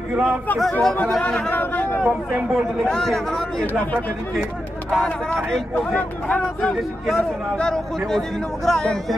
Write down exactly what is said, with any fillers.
Comme symbole de l'équité et de la fraternité à imposer sur l'échiquier national, mais aussi comme